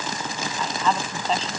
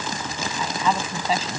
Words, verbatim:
I have a confession